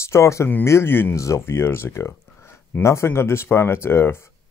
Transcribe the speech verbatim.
started millions of years ago. Nothing on this planet Earth